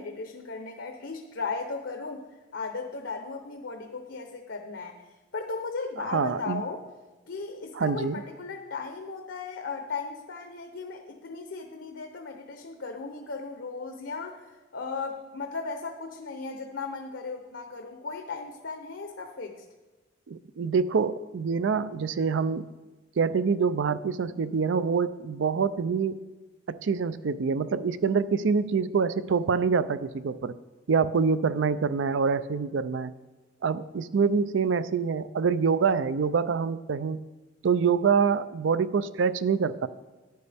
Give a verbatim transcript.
Meditation करने का at least try तो करूं, आदत तो डालूं अपनी बॉडी को कि ऐसे करना है। पर तुम मुझे एक बात हाँ इ- बताओ कि हाँ इसका कोई जी। पर्टिकुलर टाइम होता है, टाइम स्पैन है कि मैं इतनी से इतनी देर तो मेडिटेशन करूं ही करूं रोज, या अ, मतलब ऐसा कुछ नहीं है, जितना मन करे उतना करूं, कोई टाइम स्पैन है इसका फिक्स्ड? देखो, ये ना, जैसे हम कहते हैं कि जो भारतीय संस्कृति है ना, वो एक बहुत ही अच्छी संस्कृति है। मतलब इसके अंदर किसी भी चीज़ को ऐसे थोपा नहीं जाता किसी के ऊपर कि आपको ये करना ही करना है और ऐसे ही करना है। अब इसमें भी सेम ऐसे ही है। अगर योगा है, योगा का हम कहें तो योगा बॉडी को स्ट्रेच नहीं करता,